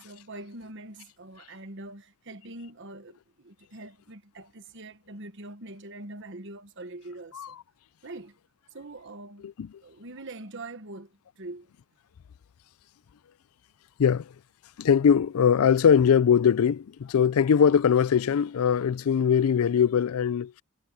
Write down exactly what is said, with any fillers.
the quiet moments uh, and uh, helping uh, it help with appreciate the beauty of nature and the value of solitude also, right? So uh, we will enjoy both trip. Yeah, thank you. Uh, I also enjoy both the trip. So thank you for the conversation. Uh, it's been very valuable and